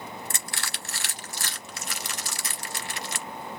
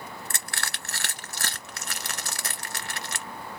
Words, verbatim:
(no speech)